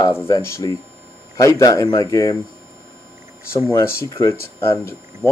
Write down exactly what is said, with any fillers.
have eventually. Hide that in my game somewhere secret, and